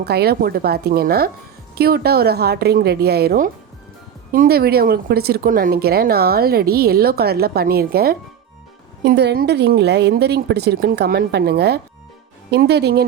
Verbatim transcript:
கையில் போட்டு பார்த்தீங்கன்னா க்யூட்டாக ஒரு ஹார்ட் ரிங் ரெடி ஆயிரும். இந்த வீடியோ உங்களுக்கு பிடிச்சிருக்குன்னு நினைக்கிறேன். நான் ஆல்ரெடி எல்லோ கலரில் பண்ணியிருக்கேன். இந்த ரெண்டு ரிங்கில் எந்த ரிங் பிடிச்சிருக்குன்னு கமெண்ட் பண்ணுங்கள். இந்த ரிங்கை